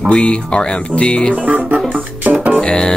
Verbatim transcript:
We are empty, and